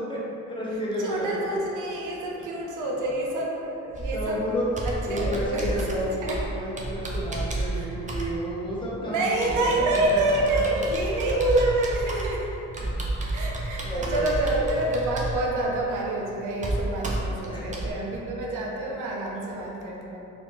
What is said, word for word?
छोटा सोच नहीं है, ये सब क्यूट सोच है, ये सब ये सब अच्छे सोच है। नहीं नहीं नहीं नहीं ये नहीं बोला मैंने। चलो चलो मेरा दिमाग बहुत ज़्यादा भारी हो चुका है ये सब बात सोच के। अभी तो मैं जाती हूँ, मैं आराम से बात करती हूँ।